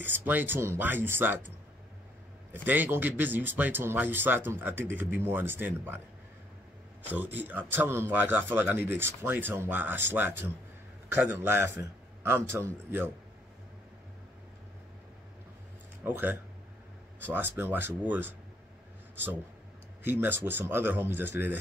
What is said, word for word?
explain to them why you slapped them. If they ain't gonna get busy, you explain to them why you slapped them. I think they could be more understanding about it. So he, I'm telling them why, because I feel like I need to explain to him why I slapped him. Cousin laughing. I'm telling him, yo. Okay. So I spent watching Wars. So he messed with some other homies yesterday that